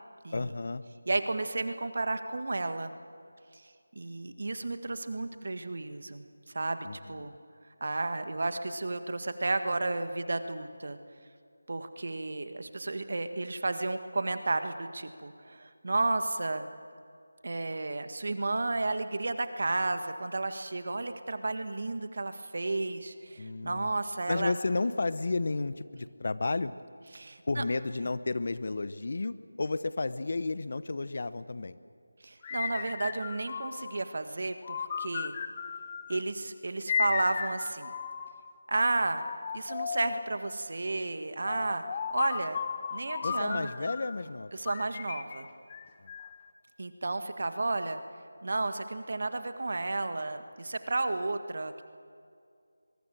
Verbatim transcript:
E Aham. e aí comecei a me comparar com ela. E isso me trouxe muito prejuízo, sabe, tipo, Uhum. ah, eu acho que isso eu trouxe até agora vida adulta, porque as pessoas, eh, eles faziam comentários do tipo: "Nossa, eh, sua irmã é a alegria da casa, quando ela chega, olha que trabalho lindo que ela fez. Hum. Nossa, Mas ela". você não fazia nenhum tipo de trabalho, por Nã medo de não ter o mesmo elogio, ou você fazia e eles não te elogiavam também? Não, na verdade eu nem conseguia fazer, porque eles eles falavam assim: "Ah, isso não serve pra você. Ah, olha, nem Você é a mais adianta". velha ou a mais Eu nova? sou a mais nova. Hum. Então ficava: "Olha, não, isso aqui não tem nada a ver com ela, isso é pra outra".